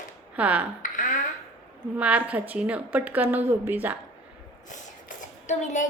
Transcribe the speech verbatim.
हा मार खाची न पटकन झोपी जा. तुम्ही